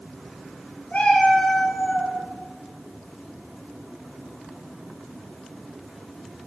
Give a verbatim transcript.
(no speech)